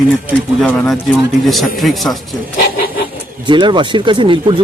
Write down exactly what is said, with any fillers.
অভিনেত্রী পূজা ব্যানার্জি এবং ডিজে স্যাট্রিক্স আসছে। জেলার বাসীর কাছে নীলপুর